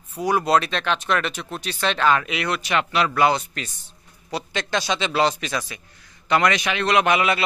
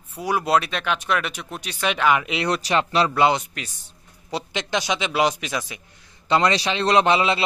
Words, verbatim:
ফুল বডিতে কাজ করে, এটা হচ্ছে কুচি সাইড, আর এই হচ্ছে আপনার ব্লাউজ পিস, প্রত্যেকটার সাথে ব্লাউজ পিস আছে। তো আমার এই শাড়িগুলো ভালো লাগলো